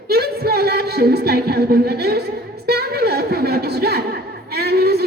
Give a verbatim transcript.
Even small actions like helping others, standing up for what is right, and using